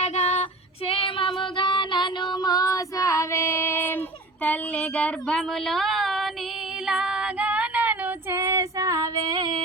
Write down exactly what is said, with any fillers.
క్షేమముగా నన్ను మోసావే తల్లి గర్భములో నీలాగా నన్ను చేసావే.